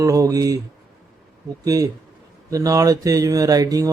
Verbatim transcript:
ਹੋ ਗਈ ਓਕੇ। ਤੇ ਨਾਲ ਇੱਥੇ ਜਿਵੇਂ ਰਾਈਡਿੰਗ